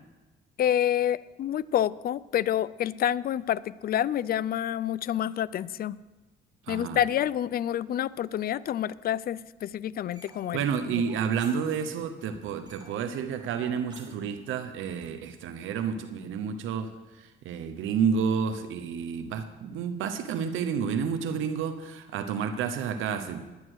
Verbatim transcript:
Eh, muy poco, pero el tango en particular me llama mucho más la atención. Me Ajá. gustaría algún en alguna oportunidad tomar clases específicamente como el Bueno, y tango. hablando de eso, te, po- te puedo decir que acá vienen muchos turistas eh, extranjeros, muchos, vienen muchos eh, gringos y ba- básicamente gringos, vienen muchos gringos a tomar clases acá. Sí.